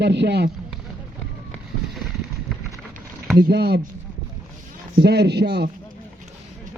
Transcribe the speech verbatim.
Barşa, Nizam, Zahir Shah.